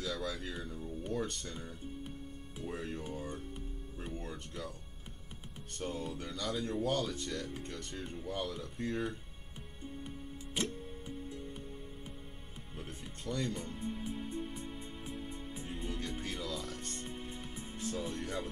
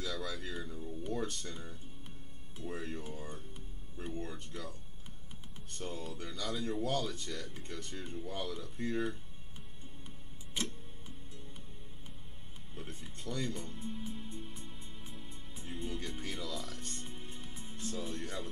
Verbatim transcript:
that right here in the reward center where your rewards go. So they're not in your wallet yet, because here's your wallet up here. But if you claim them, you will get penalized. So you have a